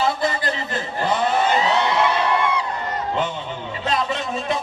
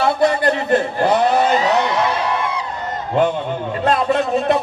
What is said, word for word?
કર્યું છે એટલે આપણે